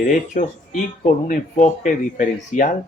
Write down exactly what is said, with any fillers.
derechos y con un enfoque diferencial